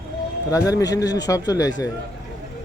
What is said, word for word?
রাজার মেশিন টেশিন সব চলে আসে।